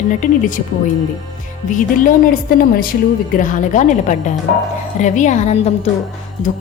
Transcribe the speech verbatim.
అన్నట్టు నిలిచిపోయింది. వీధుల్లో నడుస్తున్న మనుషులు విగ్రహాలుగా నిలబడ్డారు. రవి ఆనందంతో దుఃఖ